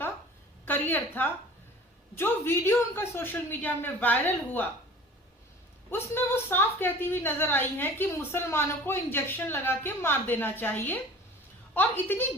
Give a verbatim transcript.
Career था। जो video उनका सोशल मीडिया में वायरल हुआ उसमें वो साफ कहती हुई नजर आई हैं कि मुसलमानों को इंजेक्शन लगा के मार देना चाहिए, और इतनी